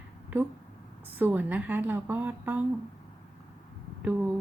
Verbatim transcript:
ทุกส่วนนะคะเราก็ต้องดู